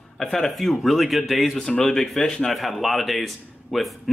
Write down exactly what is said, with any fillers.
I've had a few really good days with some really big fish, and then I've had a lot of days with